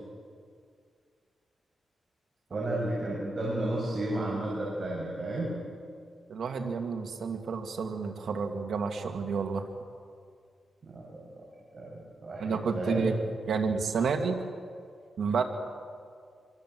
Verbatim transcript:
وانا اللي كان قدامنا نص يوم على المادة التانية، فاهم؟ الواحد يا ابني مستني فارغ الصبر انه يتخرج من الجامعة الشقة دي والله. انا واحد كنت فاهم. يعني السنة دي من بعد